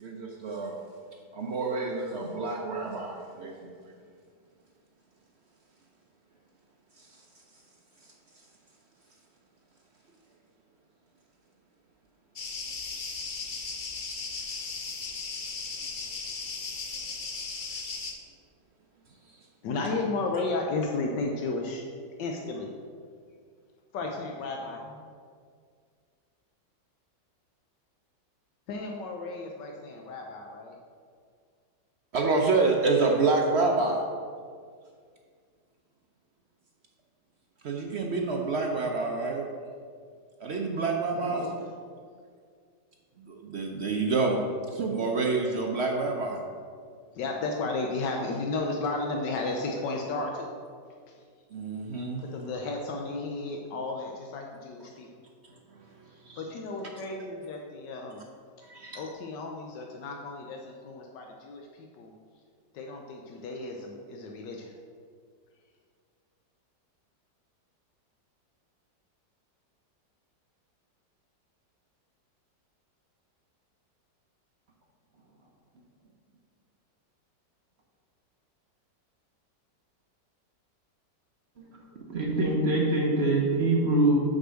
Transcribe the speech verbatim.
It's just uh, a more or less a black rabbi, basically. When I hear Moreh, I instantly think Jewish. Instantly. Before I say rabbi. Saying Moreh is like saying rabbi, right? That's what I said. It's a black rabbi. Because you can't be no black rabbi, right? Are they the black rabbis? There, there you go. So Moreh is your black rabbi. Yeah, that's why they be having, if you notice, a lot of them, they had that six-point star, too. Mm-hmm. Put the little hats on their head, all that, just like the Jewish people. But you know what's crazy is that the um, O T onlys, or Tanakh only, that's influenced by the Jewish people, they don't think Judaism is a religion. They think they think that Hebrew